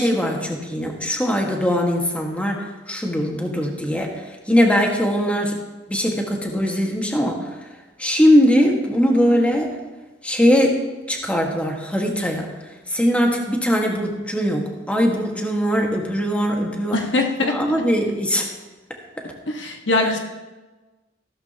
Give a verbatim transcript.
şey var çünkü yine şu ayda doğan insanlar şudur budur diye. Yine belki onlar bir şekilde kategorize edilmiş ama şimdi bunu böyle şeye çıkardılar, haritaya. Senin artık bir tane burcun yok. Ay burcun var, öbürü var, öbürü var. Abi ya